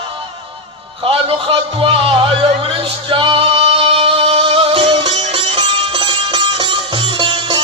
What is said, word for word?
خالو خطوة يا مرشجان